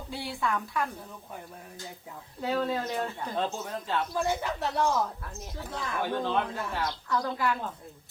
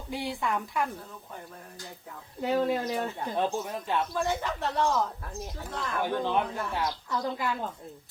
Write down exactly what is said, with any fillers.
มีสามท่านลูกข่อยมาอย่าจับเร็วเร็วเร็วเออพูดไม่ต้องจับมาได้จับตลอดชุดล่าอายุน้อยไม่ต้องจับเอาตรงกลางก่อน